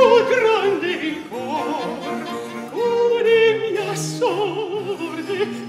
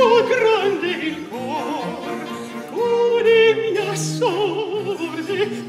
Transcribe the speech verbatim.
grande il cor, cuore mia sorte,